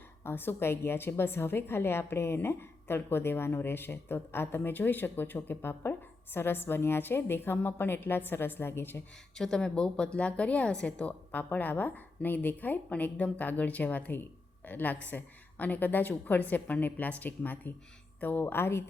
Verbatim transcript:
સુકાઈ ગયા છે. બસ હવે ખાલી આપણે એને તડકો દેવાનો રહેશે. તો આ તમે જોઈ શકો છો કે પાપડ સરસ બન્યા છે. દેખાવમાં પણ એટલા જ સરસ લાગે છે. જો તમે બહુ પતલા કર્યા હશે તો પાપડ આવા નહીં દેખાય, પણ એકદમ કાગળ જેવા થઈ લાગશે અને કદાચ ઉખડશે પણ નહીં પ્લાસ્ટિકમાંથી. તો આ રીતે